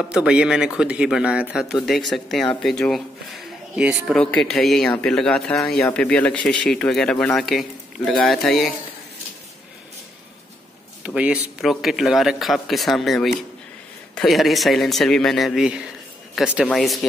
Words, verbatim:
अब तो भैया मैंने खुद ही बनाया था, तो देख सकते हैं यहाँ पे जो ये स्प्रोकेट है ये यहाँ पे लगा था, यहाँ पे भी अलग से शीट वगैरह बना के लगाया था ये। तो भाई ये स्प्रोकेट लगा रखा आपके सामने है भाई। तो यार ये साइलेंसर भी मैंने अभी कस्टमाइज किया।